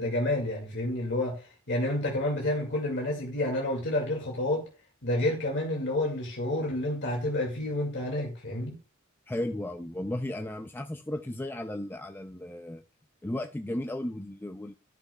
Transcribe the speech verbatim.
جمال يعني فاهمني اللي هو يعني انت كمان بتعمل كل المناسك دي، يعني انا قلت لك غير خطوات، ده غير كمان اللي هو الشعور اللي انت هتبقى فيه وانت هناك فاهمني. حلو قوي والله، انا مش عارف اشكرك ازاي على ال على ال الوقت الجميل قوي